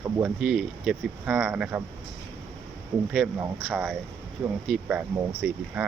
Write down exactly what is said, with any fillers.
ขบวนที่เจ็ดสิบห้านะครับกรุงเทพหนองคายช่วงที่แปดโมงสี่สิบห้า